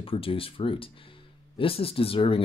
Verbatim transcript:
produce fruit. This is deserving